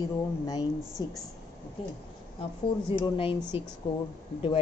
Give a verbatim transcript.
zero nine six. Okay, now four zero nine six को divide